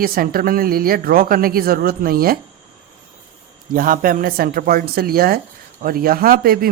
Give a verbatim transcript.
ये सेंटर मैंने ले लिया, ड्रॉ करने की ज़रूरत नहीं है। यहाँ पे हमने सेंटर पॉइंट से लिया है और यहाँ पे भी